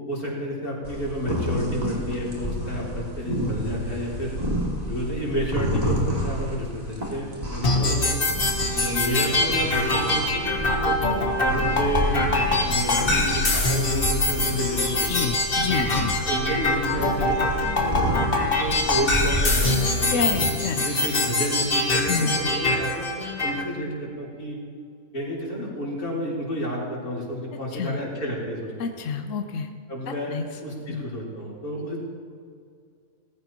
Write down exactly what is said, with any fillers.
हो सकता है जैसे आपकी जब मैच्योरिटी बढ़ती है तो उसका आपका एक्सपीरियंस बढ़ जाता है या फिर इमेच्योरिटी को उसका आपको डिफरेंस है जैसे उनका मैं उनको याद करता हूँ जैसे उनके कौन-से अच्छा, गाने अच्छे लगते हैं सोच के। अच्छा, ओके, अब दैट्स मैं नाइस। उस चीज़ को सोचता हूँ। तो